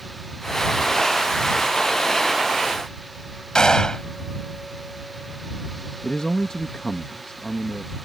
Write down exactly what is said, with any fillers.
It is only to be commented on the